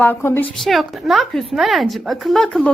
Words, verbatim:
Balkonda hiçbir şey yok. Ne yapıyorsun Arencim? Akıllı akıllı